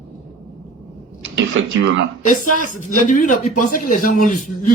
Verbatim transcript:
Effectivement. Et ça, l'individu, il pensait que les gens vont lui